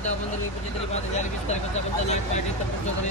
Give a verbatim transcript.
Dapat dari pencipta di Pantai Jalan Vista, kita bertanya pada tempat